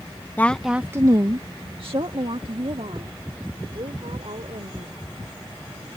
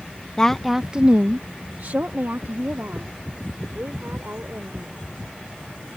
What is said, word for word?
That afternoon, shortly after he arrived, we had our interview.